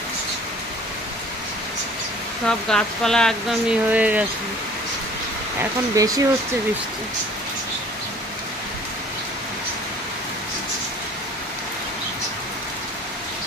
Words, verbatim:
সব গাছপালা একদমই হয়ে গেছে, এখন বেশি হচ্ছে বৃষ্টি।